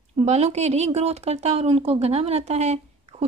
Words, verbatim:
बालों के रीग्रोथ करता और उनको घना बनाता है।